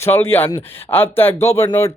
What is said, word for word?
Chalian at uh, Governor